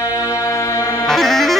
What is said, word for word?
(no speech)